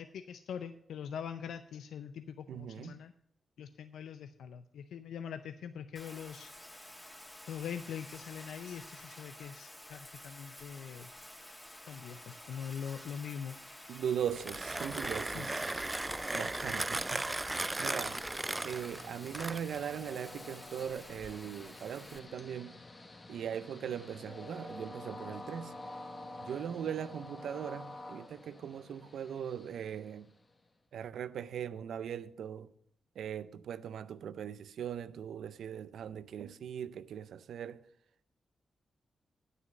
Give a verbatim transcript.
Epic Store, que los daban gratis, el típico juego uh-huh. semanal, los tengo ahí, los de Fallout. Y es que me llama la atención porque veo los, los gameplay que salen ahí y esto se ve que es prácticamente son viejos, que no es lo, lo mismo. Dudoso, son dudosos. Mira, eh, a mí me regalaron el Epic Store el Fallout tres también y ahí fue que lo empecé a jugar. Yo empecé por el tres. Yo lo jugué en la computadora y viste que como es un juego de R P G, mundo abierto, eh, tú puedes tomar tus propias decisiones, tú decides a dónde quieres ir, qué quieres hacer.